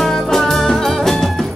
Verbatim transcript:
(no speech)